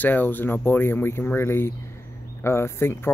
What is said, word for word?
cells in our body, and we can really uh, think properly.